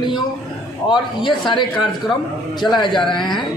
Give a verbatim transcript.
और ये सारे कार्यक्रम चलाए जा रहे हैं।